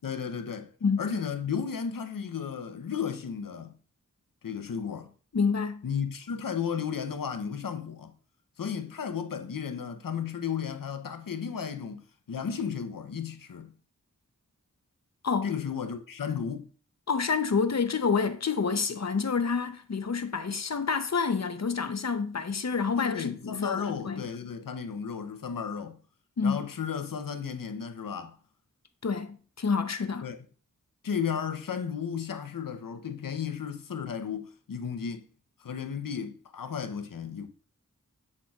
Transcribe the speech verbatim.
对对对对，而嗯，且呢，榴莲它是一个热性的这个水果儿，明白。你吃太多榴莲的话，你会上火。所以泰国本地人呢，他们吃榴莲还要搭配另外一种凉性水果儿一起吃，这个哦水果就是山竹。哦，山竹，对，这个我也这个我喜欢，就是它里头是白，像大蒜一样，里头长得像白心儿，然后外头是对，紫色的。三瓣肉，对，对对对，它那种肉是三瓣肉，然后嗯，吃着酸酸甜甜的，是吧？对，挺好吃的。对，这边儿山竹下市的时候最便宜是四十泰铢一公斤，合人民币八块多钱一